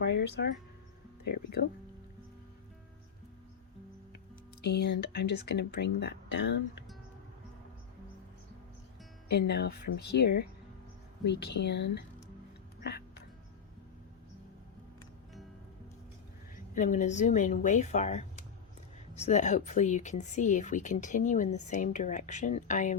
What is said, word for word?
wires are. There we go. And I'm just going to bring that down. And now from here, we can wrap. And I'm going to zoom in way far so that hopefully you can see if we continue in the same direction. I am